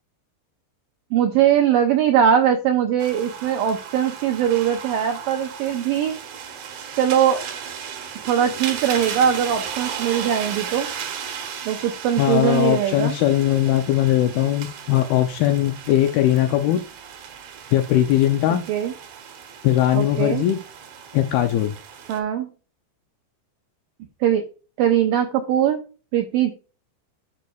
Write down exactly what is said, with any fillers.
मुझे लग नहीं रहा, वैसे मुझे इसमें ऑप्शंस की जरूरत है, पर फिर भी चलो थोड़ा ठीक रहेगा अगर ऑप्शंस मिल जाएंगी तो तो कुछ कंफ्यूजन हाँ नहीं ऑप्शन रहेगा। चल, मैं आपको मैं दे देता हूँ। हाँ, ऑप्शन ए करीना कपूर, या प्रीति जिंटा, ओके। रानी ओके। मुखर्जी, या काजोल। हाँ। करी, करीना कपूर, प्रीति